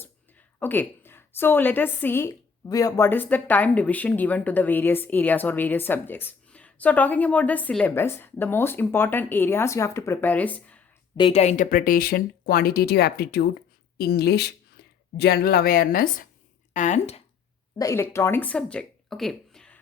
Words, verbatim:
Okay, so let us see what is the time division given to the various areas or various subjects. So talking about the syllabus, the most important areas you have to prepare is data interpretation, quantitative aptitude, English, general awareness, and the electronic subject. Okay,